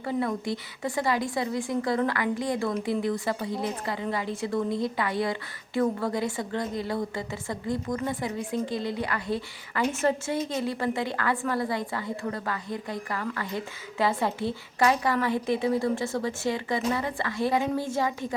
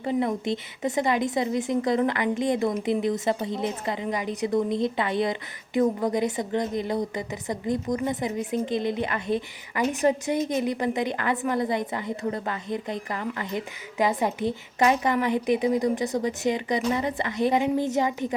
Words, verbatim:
पण नव्हती. तसं गाडी सर्व्हिसिंग करून आणली आहे दोन तीन दिवसा पहिलेच, कारण गाडीचे दोन्हीही टायर ट्यूब वगैरे सगळं गेलं होतं. तर सगळी पूर्ण सर्व्हिसिंग केलेली आहे आणि स्वच्छही केली. पण तरी आज मला जायचं आहे थोडं बाहेर, काही काम आहेत त्यासाठी. काय काम आहे ते तर मी तुमच्यासोबत शेअर करणारच आहे, कारण मी ज्या ठिकाणी